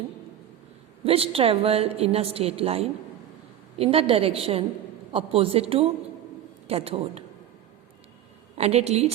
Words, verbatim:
which travel in a straight line in the direction opposite to cathode, and it leads